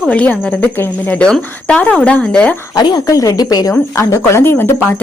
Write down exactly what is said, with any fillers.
வழி அங்க இருந்து கிளம்பினதும் தாராவோட அந்த அடியாக்கள் ரெண்டு பேரும் அந்த குழந்தைய வந்து பார்த்து